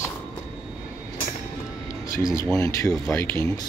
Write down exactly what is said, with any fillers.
Seasons one and two of Vikings.